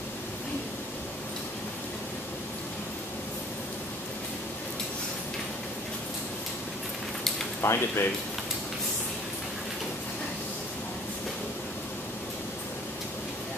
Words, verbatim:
Find it, babe.